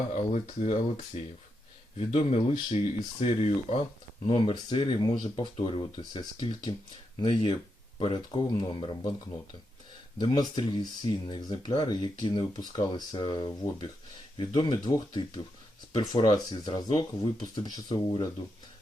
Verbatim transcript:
Алексєєв. Відомі лише із серією А. Номер серії може повторюватися, оскільки не є порядковим номером банкноти. Демонстраційні екземпляри, які не випускалися в обіг, відомі двох типів: з перфорації зразок, випуск тимчасового уряду